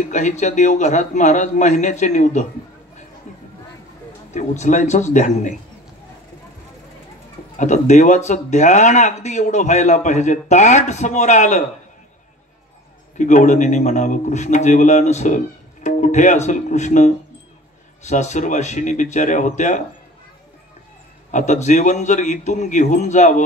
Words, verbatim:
काहीच्या देवघरात महाराज महिन्याचे निवद ते उचलायचंच ध्यान नाही. आता देवाचं ध्यान अगदी एवढं व्हायला पाहिजे, ताट समोर आलं की गवळणीने म्हणावं कृष्ण जेवला नसल, कुठे असेल कृष्ण. सासरवाशिनी बिचाऱ्या होत्या, आता जेवण जर इथून घेऊन जावं